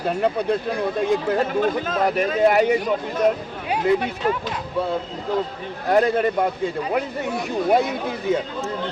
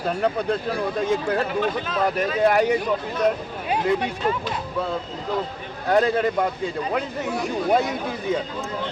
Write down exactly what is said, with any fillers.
धरना प्रदर्शन होता है, एक बेहद दुखद बात है कि आई ए एस ऑफिसर लेडीज को कुछ एरे गड़े बात किए जाए. What is the issue? Why it is here?